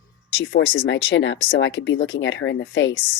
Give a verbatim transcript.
She forces my chin up so I could be looking at her in the face.